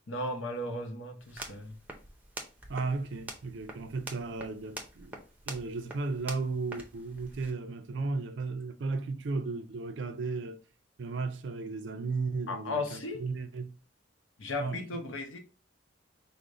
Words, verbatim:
Non, malheureusement, tout seul. Ah, ok, ok, ok. En fait, t'as- y a, euh, je sais pas, là où, où tu es maintenant, il n'y a pas, y a pas la culture de, de regarder euh, le match avec des amis En- dans un Aussi, café. j'habite au Non? Brésil.